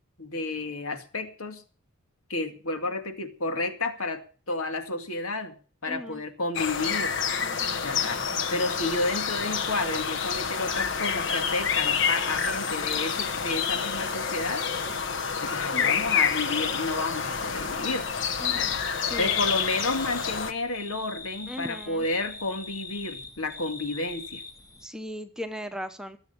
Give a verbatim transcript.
de aspectos que, vuelvo a repetir, correctas para toda la sociedad, para Ujú. poder convivir, ¿verdad? Pero si yo dentro de un cuadro empiezo a meter otras cosas que afectan a, a gente de, ese, de esa misma sociedad, entonces no vamos a vivir, no vamos a poder vivir. Ujú. Entonces, por Sí. lo menos mantener el orden para Ujú. poder convivir, la convivencia. Sí, tiene razón.